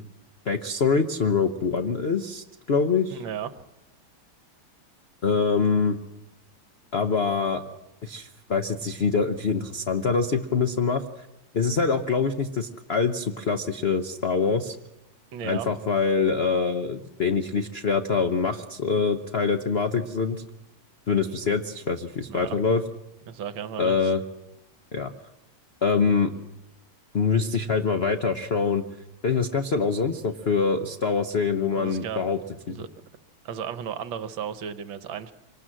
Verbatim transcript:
Backstory zu Rogue One ist, glaube ich. Ja. Ähm, aber ich weiß jetzt nicht, wie, da, wie interessanter das die Prämisse macht. Es ist halt auch, glaube ich, nicht das allzu klassische Star Wars. Ja. Einfach weil äh, wenig Lichtschwerter und Macht äh, Teil der Thematik sind. Zumindest bis jetzt. Ich weiß nicht, wie es ja. weiterläuft. Ich sag einfach äh, ja. Ähm, müsste ich halt mal weiterschauen. Was gab es denn auch sonst noch für Star Wars-Serien, wo man gab, behauptet, die... Also einfach nur andere Star Wars-Serien, die mir jetzt ein,